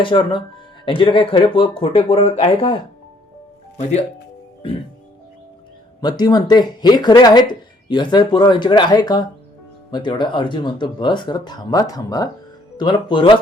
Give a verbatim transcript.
कशावरनं? यांच्याकडे काय खरे खोटे पुरावे आहे का? म्हणजे मग ती म्हणते हे खरे आहेत याचा पुरावा यांच्याकडे आहे का? मग तेवढा अर्जुन म्हणतो बस खरं थांबा थांबा तुम्हाला पुरावा